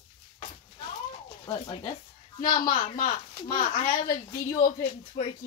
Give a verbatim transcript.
No. What, like this? No, Ma, Ma, Ma, I have a video of him twerking.